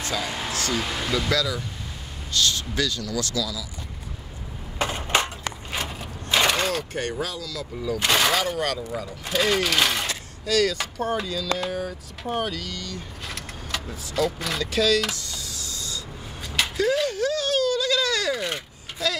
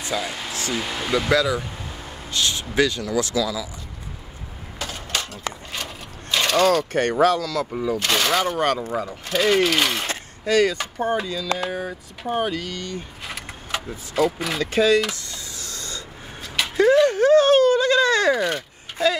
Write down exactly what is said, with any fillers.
side, see the better vision of what's going on. Okay, okay, rattle them up a little bit. Rattle, rattle, rattle. Hey, hey, it's a party in there. It's a party. Let's open the case. Look at there. Hey,